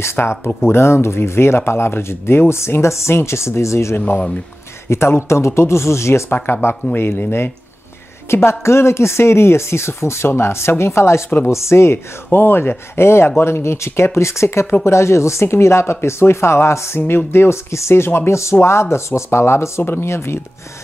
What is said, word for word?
está procurando viver a palavra de Deus, ainda sente esse desejo enorme. E está lutando todos os dias para acabar com ele, né? Que bacana que seria se isso funcionasse. Se alguém falar isso para você, olha, é, agora ninguém te quer, por isso que você quer procurar Jesus. Você tem que virar para a pessoa e falar assim, meu Deus, que sejam abençoadas suas palavras sobre a minha vida.